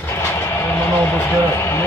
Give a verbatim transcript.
Mana bu bizga